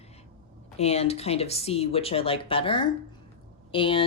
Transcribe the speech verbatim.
and kind of see which I like better. And